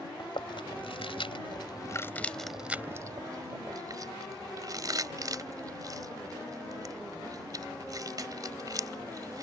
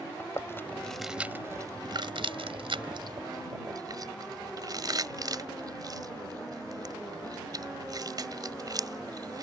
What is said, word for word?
(no speech)